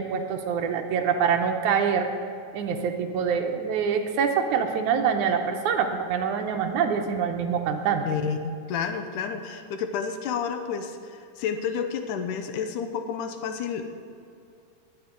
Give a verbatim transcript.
puesto sobre la tierra para no caer en ese tipo de, de excesos que al final daña a la persona, como que no daña más a nadie, sino al mismo cantante. Sí, claro, claro. Lo que pasa es que ahora pues siento yo que tal vez es un poco más fácil